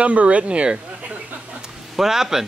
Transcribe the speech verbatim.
Number written here. What happened?